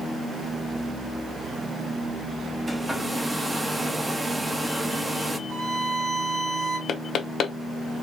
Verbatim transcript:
(no speech)